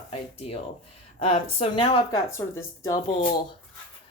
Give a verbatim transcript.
ideal. Um, so now I've got sort of this double